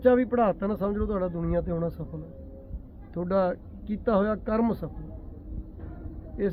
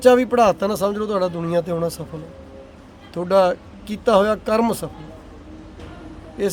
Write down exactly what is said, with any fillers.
ਬੱਚਾ ਵੀ ਪੜ੍ਹਾਤਾ ਨਾ, ਸਮਝ ਲਓ ਤੁਹਾਡਾ ਦੁਨੀਆ ਤੇ ਆਉਣਾ ਸਫਲ, ਤੁਹਾਡਾ ਕੀਤਾ ਹੋਇਆ ਕਰਮ ਸਫਲ।